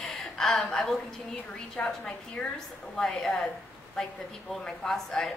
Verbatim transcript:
Um, I will continue to reach out to my peers, like uh, like the people in my class. I,